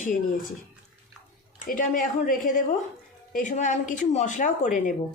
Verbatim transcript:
মিশিয়ে নিয়েছি। এটা আমি এখন রেখে দেব। এই সময় আমি কিছু মশলাও করে নেব।